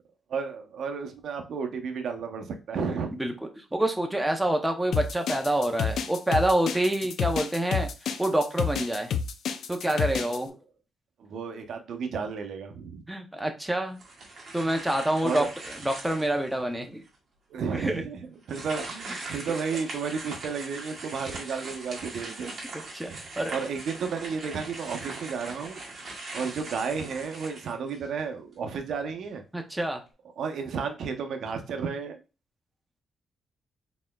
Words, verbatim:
और और उसमें आपको ओटीपी भी डालना पड़ सकता है। बिल्कुल। और सोचो ऐसा होता कोई बच्चा पैदा हो रहा है, वो पैदा होते ही क्या बोलते हैं वो डॉक्टर बन जाए, तो क्या करेगा वो? वो एक आध दो की जान ले लेगा। अच्छा, तो मैं चाहता हूँ वो डॉक्टर डॉक्टर मेरा बेटा बने। फिर तो फिर तो भाई तुम्हारी पूछने लग जाएगी उसको बाहर निकाल के निकाल के देर से। अच्छा। और, और एक दिन तो मैंने ये देखा कि मैं ऑफिस में जा रहा हूँ और जो गाय है वो इंसानों की तरह ऑफिस जा रही है। अच्छा। और इंसान खेतों में घास चर रहे हैं।